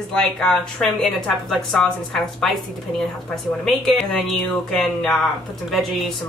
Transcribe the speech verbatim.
It's like uh, trimmed in a type of like sauce, and it's kind of spicy depending on how spicy you want to make it. And then you can uh, put some veggies, some